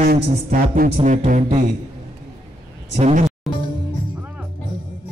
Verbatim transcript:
స్థాపించినటువంటి చంద్ర